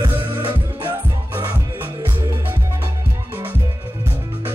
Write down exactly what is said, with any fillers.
(no speech)